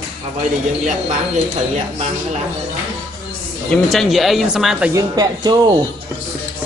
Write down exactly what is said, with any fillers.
mà vậy thì dân lẹ bán dân thử lẹ bán cái lá nhưng mình tranh dễ nhưng sao mà tại dương pẹt chu